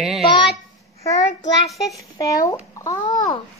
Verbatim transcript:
But her glasses fell off.